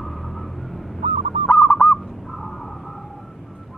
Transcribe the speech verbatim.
(no speech)